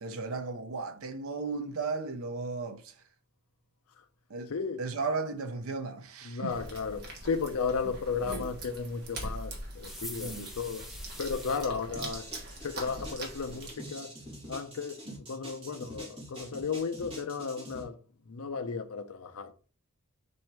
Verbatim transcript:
Eso era como, guau, tengo un tal y luego, ps, eh, Sí, eso ahora ni te funciona. no, claro. Sí, porque ahora los programas tienen mucho más eh, feedback y todo. Pero claro, ahora se trabaja, por ejemplo, en música. Antes, cuando, bueno, cuando salió Windows era una, no valía para trabajar.